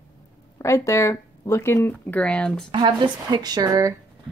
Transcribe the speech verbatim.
Right there, looking grand. I have this picture